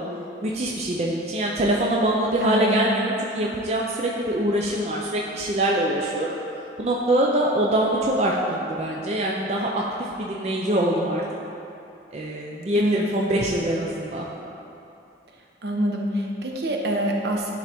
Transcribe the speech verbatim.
müthiş bir şey benim için. Yani telefona bağımlı bir hale gelmiyorum çünkü yapacağım sürekli bir uğraşım var. Sürekli bir şeylerle uğraşıyorum. Bu noktada da odamı çok arttırdı bence. Yani daha aktif bir dinleyici oldum artık. Ee, diyebilirim son beş yılda arasında. Anladım. Peki e, aslında